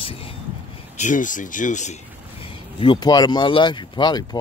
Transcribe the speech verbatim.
Juicy, juicy. You a part of my life, you're probably part